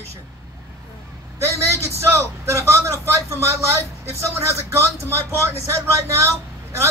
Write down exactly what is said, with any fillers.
They make it so that if I'm in a fight for my life, if someone has a gun to my partner's head right now,